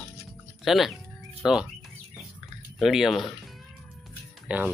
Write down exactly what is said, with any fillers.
છે ને જો વિડીયોમાં આમ